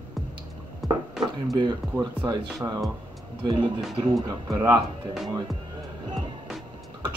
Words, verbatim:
In bi kurca izšel dve ljudi druga, brate moj.